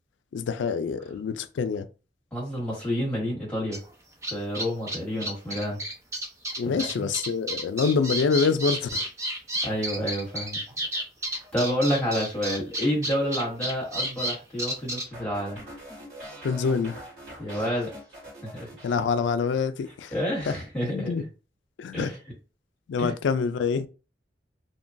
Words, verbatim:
ازدحام بالسكان يعني. قصد المصريين مالين ايطاليا، في روما تقريبا او في ميلان. ماشي بس لندن مليانة ناس برضه. ايوه ايوه فاهم. طب اقول لك على سؤال، ايه الدولة اللي عندها اكبر احتياطي نفط في العالم؟ فنزويلا. يا ولد. يلعب على معلوماتي. لما تكمل بقى ايه؟